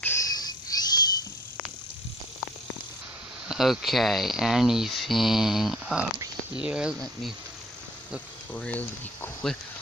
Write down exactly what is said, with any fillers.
Okay, anything up here? Let me look really quick.